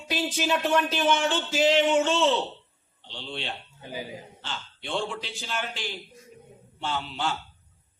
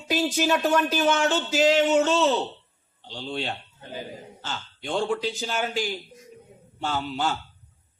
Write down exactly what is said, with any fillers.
పుట్టించినటువంటి వాడు దేవుడు. హల్లెలూయా. ఎవరు పుట్టించినారండి? మా అమ్మ.